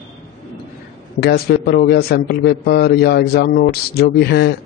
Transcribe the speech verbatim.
gas paper हो गया, sample paper या एग्ज़ाम नोट्स जो भी हैं